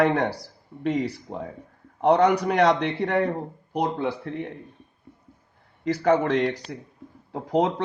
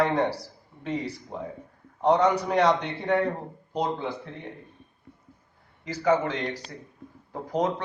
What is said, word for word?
minus B square, और अंश में आप देख ही रहे हो फोर प्लस थ्री है, इसका गुणे एक से, तो फोर